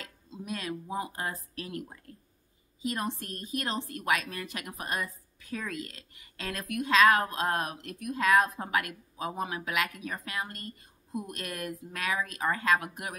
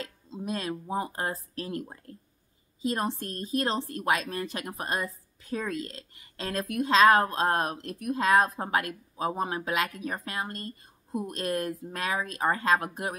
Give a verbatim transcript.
men want us anyway. He don't see he don't see white men checking for us, period. And if you have uh if you have somebody, a woman black in your family who is married or have a good